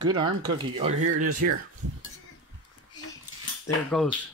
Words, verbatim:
Good arm cookie. Oh, here it is here. There it goes.